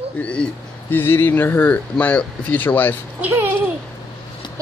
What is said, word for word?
He's eating her, my future wife.